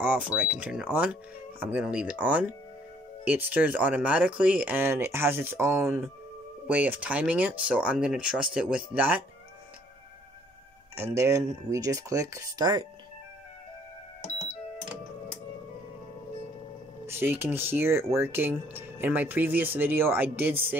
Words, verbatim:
off or I can turn it on. I'm going to leave it on. It stirs automatically and it has its own way of timing it, so I'm going to trust it with that. And then we just click start. So you can hear it working. In my previous video, I did say